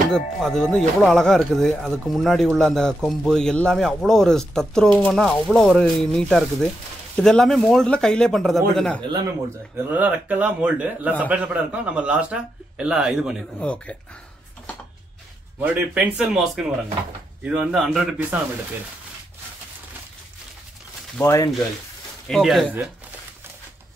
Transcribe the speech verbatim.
வந்து அது வந்து எவ்வளோ அழகாக இருக்குது. அதுக்கு முன்னாடி உள்ள அந்த கொம்பு எல்லாமே அவ்வளோ ஒரு தத்ரூபமான அவ்வளோ ஒரு நீட்டாக இருக்குது. இது எல்லாமே மோல்டில் கையிலே பண்ணுறது அப்படிதானே? எல்லாமே மோல்டு சார். இதெல்லாம் ரெக்கெல்லாம் மோல்டு எல்லாம் செப்பரேட் செப்பரேட் இருக்கும். நம்ம லாஸ்ட்டாக எல்லாம் இது பண்ணிருக்கோம். ஓகே. மறுபடியும் பென்சில் மாஸ்க்னு வராங்க. இது வந்து ஹண்ட்ரட் ருபீஸ் தான் நம்மள்ட்ட பேர். பாய் அண்ட் கேர்ள் இந்தியா இது.